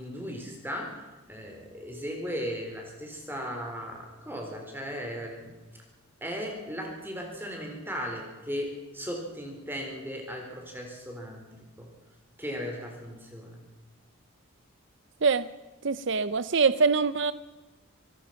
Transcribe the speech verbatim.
Induista eh, esegue la stessa cosa, cioè è l'attivazione mentale che sottintende al processo mantrico, che in realtà funziona. Sì, ti seguo. Sì, il fenomeno